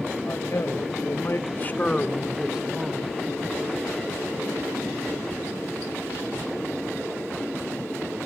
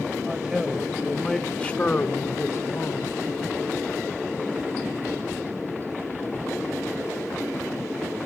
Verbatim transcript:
Like that, it will make it stir when it gets warm.